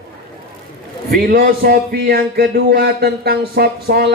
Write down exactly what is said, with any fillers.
Filosofi yang kedua tentang sholat